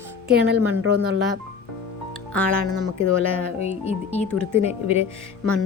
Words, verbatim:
colonel Munro എന്നുള്ള ആളാണ് നമുക്കിതുപോലെ ഈ ഈ തുരുത്തിന് ഇവർ മൺ